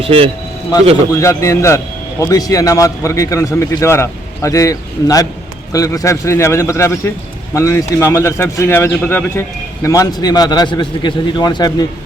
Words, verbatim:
ગુજરાતની અંદર ઓબીસી અનામત વર્ગીકરણ સમિતિ દ્વારા આજે નાયબ કલેક્ટર સાહેબશ્રીને આવેદનપત્ર આપે છે, માનનીય શ્રી મામલદાર સાહેબશ્રીને આવેદનપત્ર આપે છે અને માન શ્રી મારા ધારાસભ્ય શ્રી કેશવજી ચૌહાણ સાહેબની